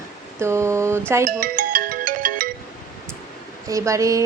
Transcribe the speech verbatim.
তো যাই হোক, এবারে